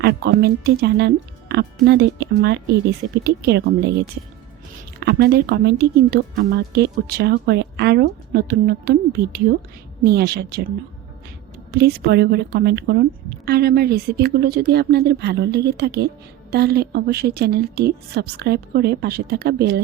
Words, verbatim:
আর কমেন্টে জানান আপনাদের আমার এই রেসিপিটি কীরকম লেগেছে। আপনাদের কমেন্টই কিন্তু আমাকে উৎসাহ করে আরও নতুন নতুন ভিডিও নিয়ে আসার জন্য। প্লিজ পরে পরে কমেন্ট করুন। আর আমার রেসিপিগুলো যদি আপনাদের ভালো লেগে থাকে তাহলে অবশ্যই চ্যানেলটি সাবস্ক্রাইব করে পাশে থাকা বেল